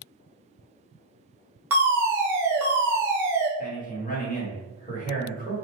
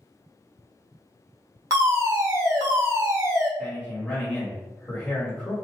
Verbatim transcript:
Fanny came running in, her hair in a curl.